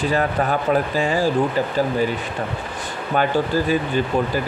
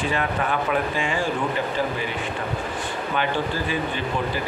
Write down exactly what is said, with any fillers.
कहाँ पढ़ते हैं root apical meristem. Mitosis is reported